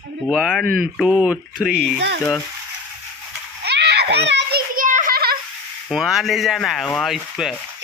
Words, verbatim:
one two three तो वहाँ ले जाना है, वहाँ इस पे